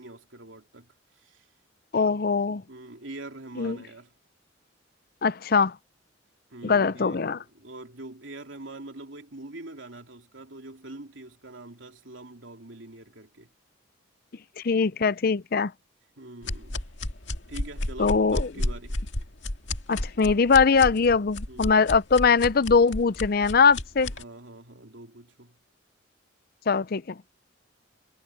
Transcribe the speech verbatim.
Oscar award तक। ओहो, A R Rahman है यार। अच्छा, गलत हो गया। और जो ए आर रहमान मतलब वो एक मूवी में गाना था उसका, तो जो फिल्म थी उसका नाम था स्लम डॉग मिलियनेयर करके। ठीक है ठीक है ठीक है चलो तो आपकी बारी। अच्छा मेरी बारी आ गई अब। मैं अब तो मैंने तो दो पूछने हैं ना आपसे। हाँ हाँ हाँ दो पूछो। चलो ठीक है।